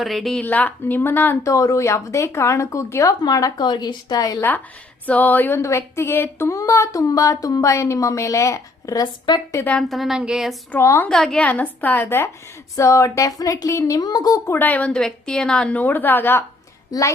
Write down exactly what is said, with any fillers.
Ready ಇಲ್ಲ. ನಿಮ್ಮನ್ನ ಅಂತೂ ಅವರು ಯಾವುದೇ ಕಾರಣಕ್ಕೂ ಗಿವ್ ಅಪ್ ಮಾಡಕ್ಕೆ ಅವ್ರಿಗೆ ಇಷ್ಟ ಇಲ್ಲ. ಸೊ ಈ ಒಂದು ವ್ಯಕ್ತಿಗೆ ತುಂಬಾ ತುಂಬಾ ತುಂಬಾ ನಿಮ್ಮ ಮೇಲೆ ರೆಸ್ಪೆಕ್ಟ್ ಇದೆ ಅಂತಾನೆ ನಂಗೆ ಸ್ಟ್ರಾಂಗ್ ಆಗಿ ಅನಿಸ್ತಾ ಇದೆ. ಸೊ ಡೆಫಿನೆಟ್ಲಿ ನಿಮಗೂ ಕೂಡ ಈ ಒಂದು ವ್ಯಕ್ತಿಯನ್ನ ನೋಡಿದಾಗ ಲೈಕ್